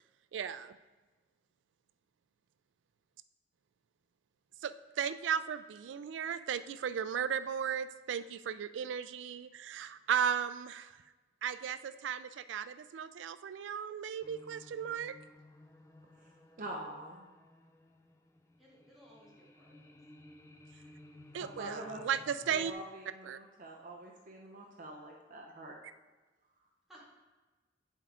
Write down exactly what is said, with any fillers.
Yeah. So thank y'all for being here. Thank you for your murder boards. Thank you for your energy. Um, I guess it's time to check out of this motel for now, maybe, question mark? Aw. It'll, it'll always be a part of us. A It part of will. us Like the wants to stain. all be in the motel, always be in the motel like that hurt.